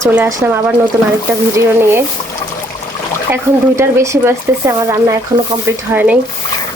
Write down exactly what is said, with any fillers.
চলে আসলাম আবার নতুন আরেকটা ভিডিও নিয়ে। এখন দুইটার বেশি বাজতেছে, আমার রান্না এখনো কমপ্লিট হয়নি।